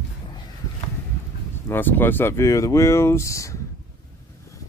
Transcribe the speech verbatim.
Nice close-up view of the wheels.